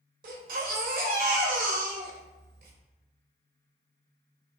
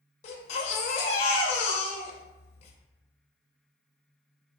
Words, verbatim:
(no speech)